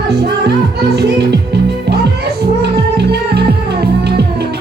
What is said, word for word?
সারা কাশি